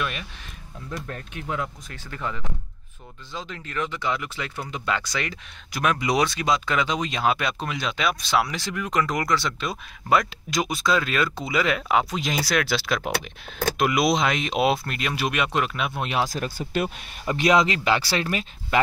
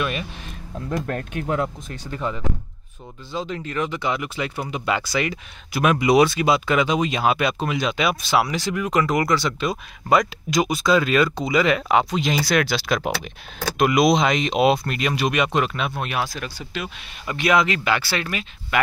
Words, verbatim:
हुए हैं। अंदर बैठ के एक बार आपको सही से दिखा देता हूँ। So this is how the interior of the car looks like from the back side. जो मैं ब्लोअर्स की बात कर रहा था वो यहाँ पे आपको मिल जाता है, आप सामने से भी वो कंट्रोल कर सकते हो, बट जो उसका रियर कूलर है आप वो यहीं से एडजस्ट कर पाओगे। तो लो, हाई, ऑफ, मीडियम जो भी आपको रखना है वो यहाँ से रख सकते हो। अब ये आ गई बैक साइड में।